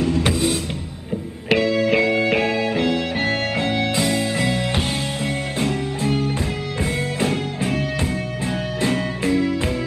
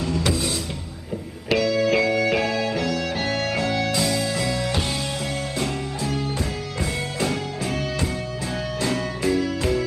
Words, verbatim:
(no speech)